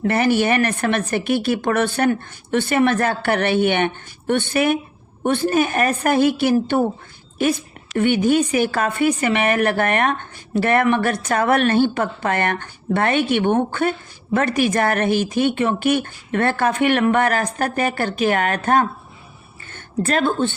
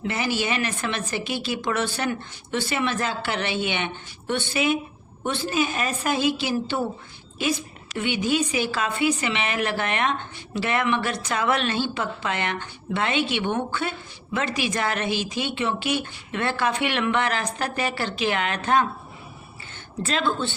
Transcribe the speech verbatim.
बहन यह न समझ सकी कि पड़ोसन उसे मजाक कर रही है। उससे उसने ऐसा ही किंतु इस विधि से काफ़ी समय लगाया गया मगर चावल नहीं पक पाया। भाई की भूख बढ़ती जा रही थी क्योंकि वह काफ़ी लंबा रास्ता तय करके आया था। जब उस